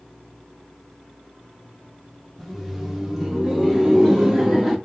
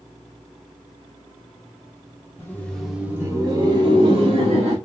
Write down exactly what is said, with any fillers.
(no speech)